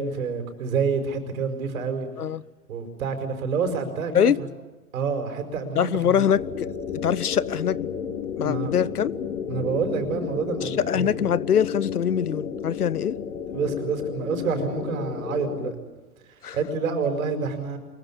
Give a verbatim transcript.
في زايد حته كده نضيفه قوي اه. وبتاع كده، فاللي هو سالتها كده ف... زايد. اه حته انت عارف المره هناك، انت عارف الشقه هناك ما معديه لكام؟ انا بقول لك بقى الموضوع ده م- الشقه هناك معديه ل خمسة وثمانين مليون، عارف يعني ايه؟ اسكت اسكت اسكت عشان ممكن اعيط دلوقتي. قالت لي لا والله ده احنا